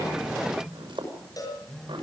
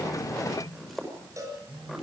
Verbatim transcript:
(no speech)